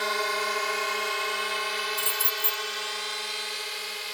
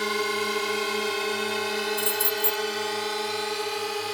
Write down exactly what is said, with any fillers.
(no speech)